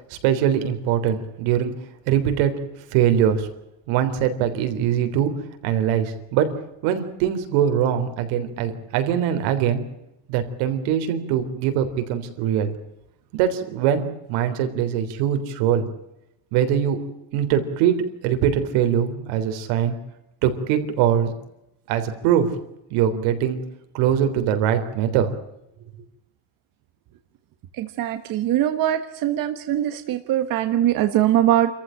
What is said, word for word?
especially important during repeated failures. One setback is easy to analyze, but when things go wrong again, ag- again and again, the temptation to give up becomes real. That's when mindset plays a huge role. Whether you interpret repeated failure as a sign to quit or as a proof you're getting closer to the right method. Exactly. You know what? Sometimes when these people randomly assume about